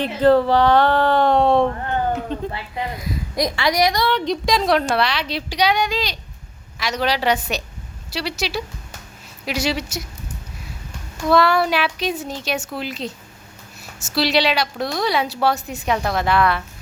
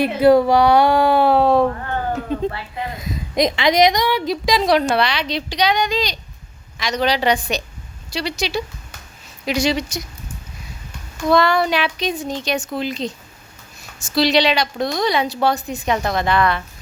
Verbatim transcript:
అదేదో గిఫ్ట్ అనుకుంటున్నావా? గిఫ్ట్ కాదు అది, అది కూడా డ్రెస్సే. చూపించు ఇటు, ఇటు చూపించు. వావ్, నాప్కిన్స్ నీకే స్కూల్కి స్కూల్కి వెళ్ళేటప్పుడు లంచ్ బాక్స్ తీసుకెళ్తావు కదా,